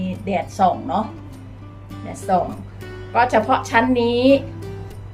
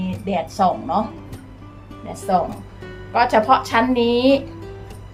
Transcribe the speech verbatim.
แดดส่องเนาะแดดส่องก็เฉพาะชั้นนี้